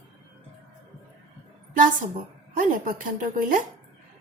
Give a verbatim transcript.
plus হ'ব হয় নাই পক্ষান্তৰ কৰিলে